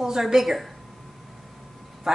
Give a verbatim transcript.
Holes are bigger.